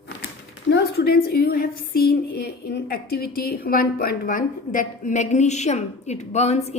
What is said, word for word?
Now students, you have seen in activity one point one that magnesium, it burns